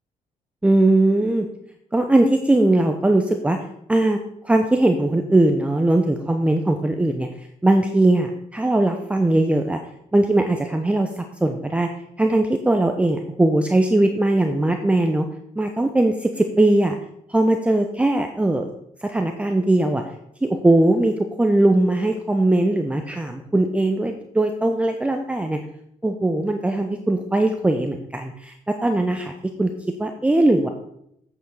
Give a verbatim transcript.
อืมก็อันที่จริงเราก็รู้สึกว่าอ่าความคิดเห็นของคนอื่นเนาะรวมถึงคอมเมนต์ของคนอื่นเนี่ยบางทีอะถ้าเรารับฟังเยอะๆอะบางทีมันอาจจะทำให้เราสับสนก็ได้ทั้งๆที่ตัวเราเองอะโอ้โฮใช้ชีวิตมาอย่างมาดแมนเนาะมาต้องเป็นสิบๆปีอะพอมาเจอแค่เอ่อสถานการณ์เดียวอะที่โอ้โฮมีทุกคนรุมมาให้คอมเมนต์หรือมาถามคุณเองด้วยโดยตรงอะไรก็แล้วแต่เนี่ยโอ้โฮมันก็ทำให้คุณไขว้เขวเหมือนกัน แล้วตอนนั้นน่ะค่ะที่คุณคิดว่าเอ๊ะหรือว่า